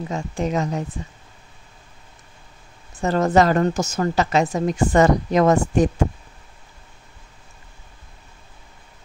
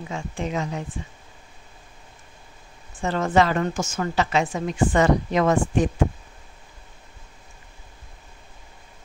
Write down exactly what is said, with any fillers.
ते घालायचं, सर्व झाडून पुसून टाकायचं मिक्सर व्यवस्थित.